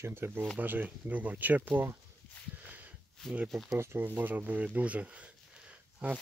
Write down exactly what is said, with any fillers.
Święte było bardzo długo ciepło, że po prostu zboża były duże. A